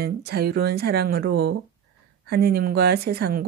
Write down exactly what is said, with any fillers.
자유로운 사랑으로 하느님과 세상과